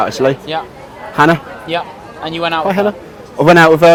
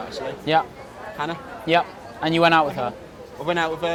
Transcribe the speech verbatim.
Actually. Yeah. Hannah. Yeah. And you went out. Hi, with Hannah. Her? I went out with her.